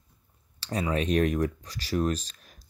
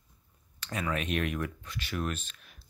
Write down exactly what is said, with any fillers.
And right here you would choose